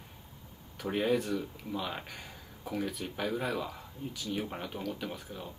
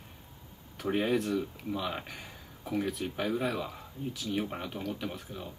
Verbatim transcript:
とりあえずまあ今月いっぱいぐらいはうちにいようかなと思ってますけど、